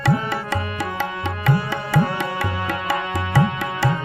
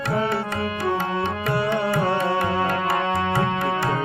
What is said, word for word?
(no speech)